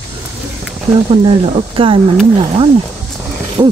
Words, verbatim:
Cái con đây là ốc cay mà nó nhỏ này. Ui,